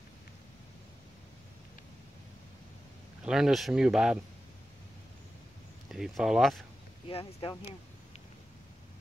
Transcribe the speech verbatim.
I learned this from you, Bob. Did he fall off? Yeah, he's down here.